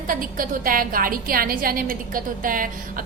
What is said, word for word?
का दिक्कत होता है, गाड़ी के आने जाने में दिक्कत होता है,